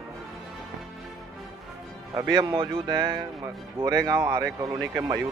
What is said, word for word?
अभी हम मौजूद हैं गोरेगांव आर्य कॉलोनी के मयूर